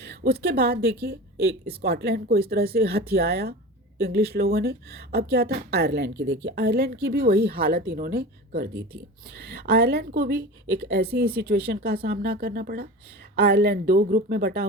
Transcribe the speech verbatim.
उसके बाद देखिए एक स्कॉटलैंड को इस तरह से हथियाया इंग्लिश लोगों ने। अब क्या था आयरलैंड की, देखिए आयरलैंड की भी वही हालत इन्होंने कर दी थी। आयरलैंड को भी एक ऐसी ही सिचुएशन का सामना करना पड़ा। आयरलैंड दो ग्रुप में बटा